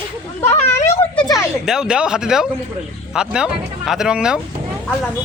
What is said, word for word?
বাবা আমিও করতে চাই। দাও দাও হাতে দাও, হাত নাও, হাতের রং নাও।